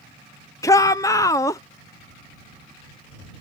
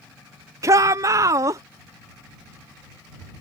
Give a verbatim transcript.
Come on!